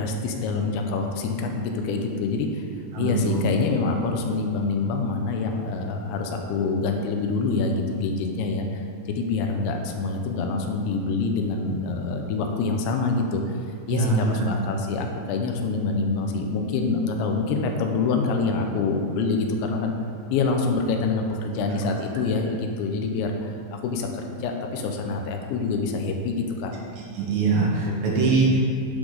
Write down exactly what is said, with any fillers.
drastis dalam jangka waktu singkat gitu kayak gitu. Jadi iya sih kayaknya memang aku harus menimbang-nimbang mana yang uh, harus aku ganti lebih dulu ya gitu gadgetnya ya. Jadi biar nggak semuanya itu nggak langsung dibeli dengan uh, di waktu yang sama gitu. Iya sih nggak masuk akal sih, aku kayaknya harus menimbang-nimbang sih. Mungkin nggak tahu, mungkin laptop duluan kali yang aku beli gitu karena kan dia langsung berkaitan dengan pekerjaan di saat itu ya gitu. Jadi biar aku bisa kerja tapi suasana hati aku juga bisa happy gitu kan. Iya, jadi